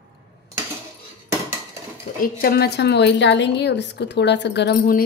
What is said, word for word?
तो एक चम्मच हम ऑयल डालेंगे और इसको थोड़ा सा गर्म होने